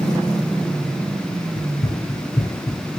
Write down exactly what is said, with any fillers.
(no speech)